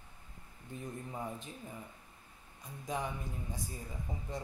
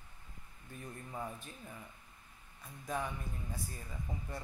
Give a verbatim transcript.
Do you imagine na ang dami niyang nasira compare